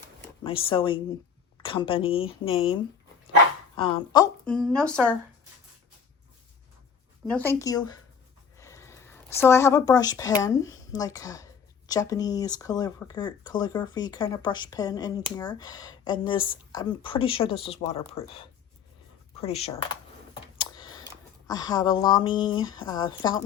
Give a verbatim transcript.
my sewing company name. Um, oh, no, sir. No, thank you. So I have a brush pen, like a Japanese calligra calligraphy kind of brush pen in here. And this, I'm pretty sure this is waterproof. Pretty sure. I have a Lamy uh, fountain